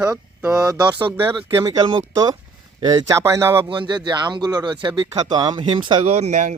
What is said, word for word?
হোক তো দর্শকদের কেমিক্যাল মুক্ত এই চাঁপাইনবাবগঞ্জে যে আমগুলো রয়েছে বিখ্যাত আম হিমসাগর, ন্যাং